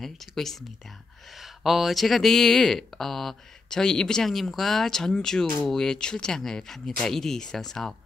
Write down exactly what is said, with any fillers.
찍고 있습니다. 어, 제가 내일 어, 저희 이 부장님과 전주에 출장을 갑니다. 일이 있어서.